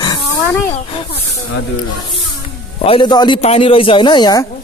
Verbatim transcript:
हजुर अहिले त अलि पानी रहेछ हैन यहाँ